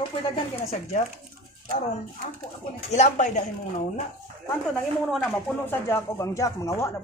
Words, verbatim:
Pwede daghan ka na sa jack. Karon ako ako ilabay dahil mo nauna. Kanto nang imong nauna mapuno sa jack o ang jack mga wa na